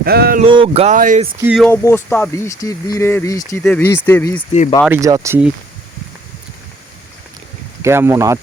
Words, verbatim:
Hello guys, কি অবস্থা? বৃষ্টির দিনে বৃষ্টিতে ভিজতে ভিজতে বাড়ি যাচ্ছি। কেমন আছো